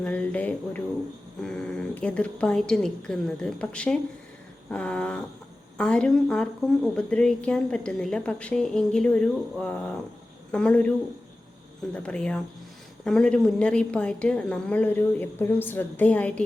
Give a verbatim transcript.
ഞങ്ങളുടെ ഒരു എതിർപ്പായിട്ട് നിൽക്കുന്നത്. പക്ഷേ ആരും ആർക്കും ഉപദ്രവിക്കാൻ പറ്റുന്നില്ല. പക്ഷേ എങ്കിലും ഒരു നമ്മളൊരു എന്താ പറയുക നമ്മളൊരു മുന്നറിയിപ്പായിട്ട് നമ്മളൊരു എപ്പോഴും ശ്രദ്ധയായിട്ട്